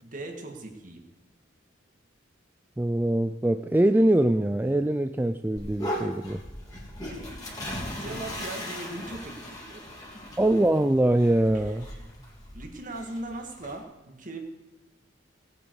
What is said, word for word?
D. Çok zekiyim. Bak, eğleniyorum ya. Eğlenirken söylediği bir şeydir bu. Allah Allah ya. Rick'in ağzından asla bu kelime